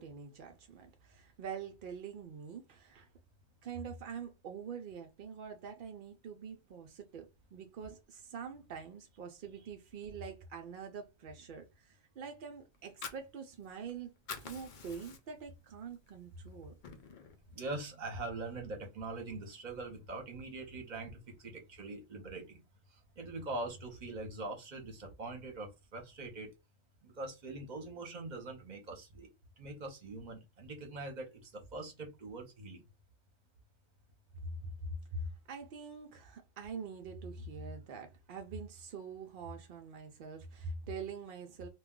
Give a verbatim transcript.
any judgment while telling me kind of I'm overreacting or that I need to be positive, because sometimes positivity feel like another pressure, like I'm expect to smile through pain that I can't control. Yes, I have learned that acknowledging the struggle without immediately trying to fix it actually liberating. It's because to feel exhausted, disappointed, or frustrated, because feeling those emotions doesn't make us weak. It makes us human and recognize that it's the first step towards healing. I think I needed to hear that. I've been so harsh on myself, telling myself